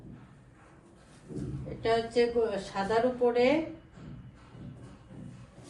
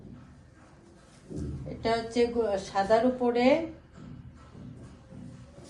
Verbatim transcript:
এটা হচ্ছে সাদার উপরে